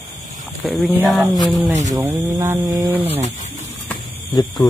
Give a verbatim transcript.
Kayak winginan ngene yo, winginan ngene. Jebul